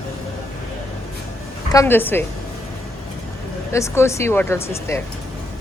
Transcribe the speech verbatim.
Come this way. Let's go see what else is there.